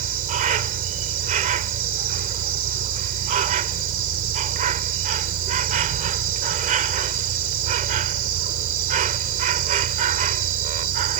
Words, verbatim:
(no speech)